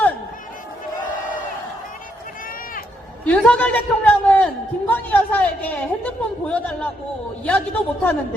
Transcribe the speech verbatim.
윤석열 대통령은 김건희 여사에게 핸드폰 보여달라고 이야기도 못하는데